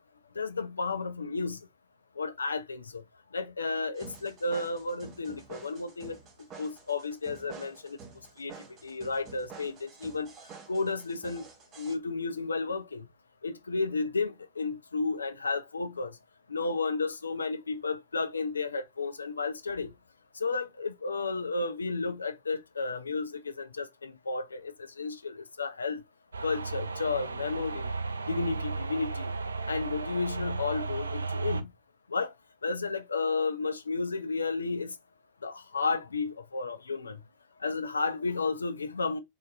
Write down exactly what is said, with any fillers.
That's the power of music. What I think so. Like uh, it's like uh, what is it? Like, one more thing that it boosts, obviously as I mentioned, it boosts creativity. Writers, painters, even coders listen mu- to music while working. It creates rhythm in through and help focus. No wonder so many people plug in their headphones and while studying. So like if uh, uh, we look at that, uh, music isn't just important; it's essential. It's a health, culture, joy, memory, dignity, divinity, and motivational all rolled into in. Why? Well, I said like uh, much music really is the heartbeat of a human. As a heartbeat also give a